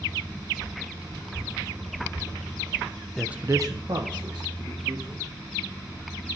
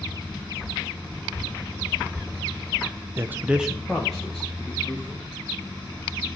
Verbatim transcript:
The expedition promises to be fruitful.